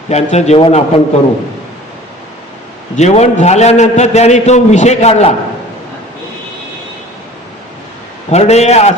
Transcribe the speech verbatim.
त्यांचं जेवण आपण करू. जेवण झाल्यानंतर त्यांनी तो विषय काढला, फरडे